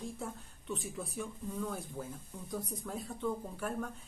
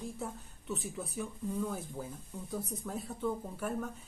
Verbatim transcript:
ahorita tu situación no es buena. Entonces maneja todo con calma